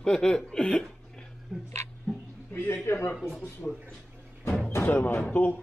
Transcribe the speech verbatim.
Iya camera kung puswag. Sama tu.